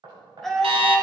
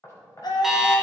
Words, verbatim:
(no speech)